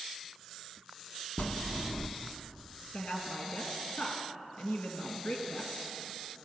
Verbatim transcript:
To have my best cut and even my great best